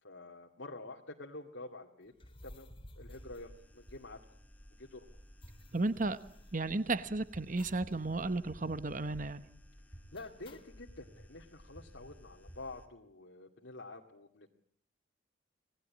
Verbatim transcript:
فمرة واحدة قال لهم جواب على البيت، تمام، الهجرة يلا جه ميعادكم، جه دوركم. طب انت يعني انت احساسك كان ايه ساعة لما هو قال لك الخبر ده بأمانة يعني؟ لا اتضايقت جدا لان احنا خلاص اتعودنا على بعض وبنلعب وبنت